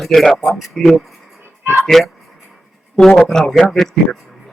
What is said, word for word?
ਜਿਹੜਾ ਆਪਾਂ ਉਹ ਆਪਣਾ ਹੋ ਗਿਆ ਵਿਅਕਤੀਗਤ।